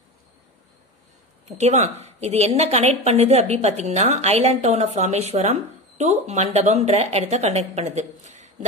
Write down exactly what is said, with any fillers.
ஓகேவா? இது என்ன கனெக்ட் பண்ணுது அப்படி பாத்தீங்கன்னா island down of Rameswaram to மண்டபம்ன்ற இடத்த கனெக்ட் பண்ணுது.